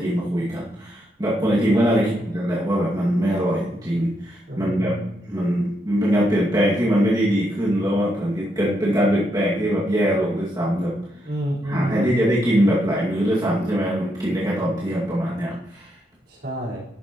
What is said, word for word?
ทีมมาคุยกันแบบคนในทีมก็น่าจะคิดกันแหละว่าแบบมันไม่อร่อยจริงมันแบบมันมันเป็นการเปลี่ยนแปลงที่มันไม่ได้ดีขึ้นแล้วว่าถึงเกิดเป็นการเปลี่ยนแปลงที่แบบแย่ลงด้วยซ้ำแบบหาแทนที่จะได้กินแบบหลายมื้อด้วยซ้ำใช่ไหมกินได้แค่ตอนเที่ยงประมาณเนี้ยใช่